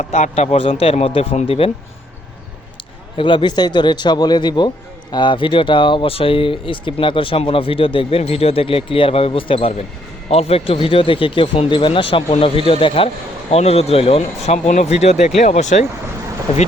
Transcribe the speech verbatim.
আটটা পর্যন্ত, এর মধ্যে ফোন দিবেন। এগুলো বিস্তারিত রেট সহ বলে দিব। ভিডিওটা অবশ্যই স্কিপ না করে সম্পূর্ণ ভিডিও দেখবেন, ভিডিও দেখলে ক্লিয়ারভাবে বুঝতে পারবেন। অল্প একটু ভিডিও দেখে কেউ ফোন দিবেন না, সম্পূর্ণ ভিডিও দেখার অনুরোধ রইল। সম্পূর্ণ ভিডিও দেখলে অবশ্যই